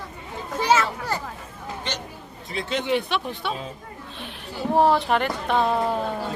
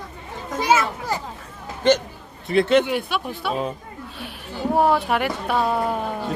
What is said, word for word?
그냥 끝. 끝. 두 개 끝? 두 개 있어 벌써? 어. 우와 잘했다.